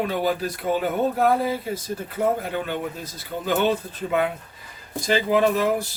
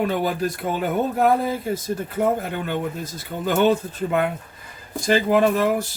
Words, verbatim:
I don't know what this is called. The whole garlic, is it a clove? I don't know what this is called. The whole shebang. Take one of those.